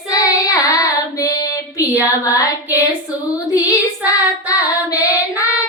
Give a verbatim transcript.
सया में पियावा के सूधी सतावे ना